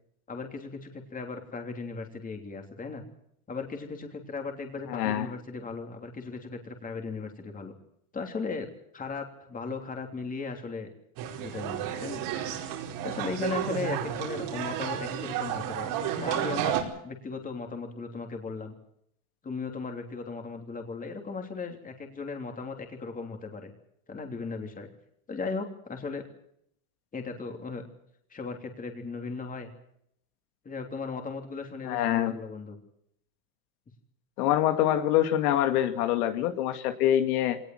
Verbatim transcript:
আবার কিছু, কিছু ক্ষেত্রে আবার প্রাইভেট ইউনিভার্সিটি এগিয়ে আছে, তাই না? আবার কিছু, কিছু ক্ষেত্রে আবার দেখবা যে পাবলিক হ্যাঁ, ইউনিভার্সিটি ভালো। আবার কিছু, কিছু ক্ষেত্রে প্রাইভেট ইউনিভার্সিটি ভালো। তো আসলে খারাপ, ভালো খারাপ মিলিয়ে আসলে দুই টা জিনিস, তাই না? তো আসলে এখানে আসলে একেকজনের অ মতামত একেক রকম হতে পারে। যেমন আমি আমার ব্যক্তিগত মতামতগুলো তোমাকে বললাম। তুমিও তোমার ব্যক্তিগত মতামতগুলা বললে। এরকম আসলে একেকজনের মতামত একেক রকম হতে পারে। তাই না? বিভিন্ন বিষয়। তো যাই হোক আসলে এটা তো অহ সবার ক্ষেত্রে ভিন্ন, ভিন্ন হয়। যাই হোক তোমার মতামতগুলো শুনে বেশ ভালো হ্যাঁ। লাগলো বন্ধু। তোমার মতামতগুলো শুনে আমার বেশ ভালো লাগলো। তোমার সাথে এই নিয়ে